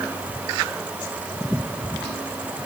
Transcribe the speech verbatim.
(no speech)